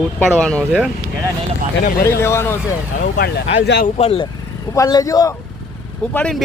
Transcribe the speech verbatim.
ઉપાડવાનો છે એને ભરી લેવાનો છે. હવે ઉપાડ લે. હાલ જા ઉપાડ લે. ઉપાડ લેજો. ઉપાડીને